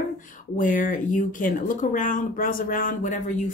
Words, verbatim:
where you can look around, browse around, whatever you